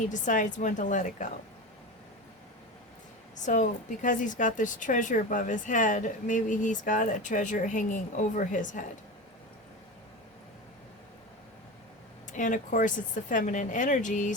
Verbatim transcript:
he decides when to let it go. So because he's got this treasure above his head, maybe he's got a treasure hanging over his head. And of course, it's the feminine energy,